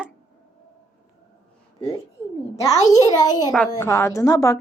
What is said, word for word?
Hayır hayır. Bak kağıdına bak.